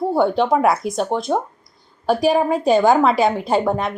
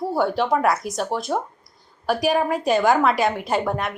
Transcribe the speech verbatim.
મીઠું હોય તો પણ રાખી શકો છો. અત્યારે આપણે તહેવાર માટે આ મીઠાઈ બનાવી